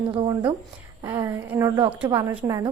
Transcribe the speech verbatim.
എന്നതുകൊണ്ടും എന്നോട് ഡോക്ടർ പറഞ്ഞിട്ടുണ്ടായിരുന്നു